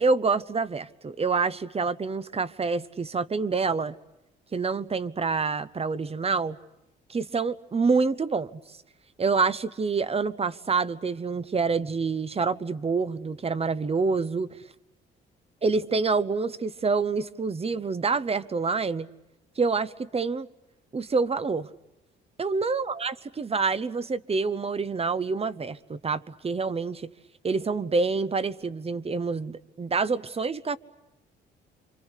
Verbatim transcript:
Eu gosto da Verto. Eu acho que ela tem uns cafés que só tem dela, que não tem pra, pra original, que são muito bons. Eu acho que ano passado teve um que era de xarope de bordo, que era maravilhoso. Eles têm alguns que são exclusivos da Verto Line, que eu acho que tem o seu valor. Eu não acho que vale você ter uma original e uma Verto, tá? Porque realmente eles são bem parecidos em termos das opções de café